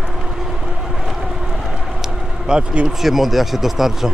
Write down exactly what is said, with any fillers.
Patrz i ucz się, młody, jak się dostarcza.